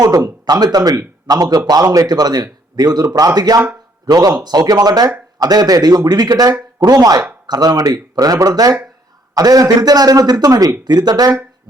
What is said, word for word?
ും തമ്മിൽ തമ്മിൽ നമുക്ക് പാവങ്ങളേറ്റ് പറഞ്ഞ് ദൈവത്തോട് പ്രാർത്ഥിക്കാം. രോഗം സൗഖ്യമാകട്ടെ, അദ്ദേഹത്തെ ദൈവം വിടുവിക്കട്ടെ, കുടുംബമായി കർത്താവിന് വേണ്ടി പ്രയോജനപ്പെടട്ടെ. അദ്ദേഹം തിരുത്തേണ്ട കാര്യങ്ങൾ തിരുത്തുമെങ്കിൽ തിരുത്തട്ടെ.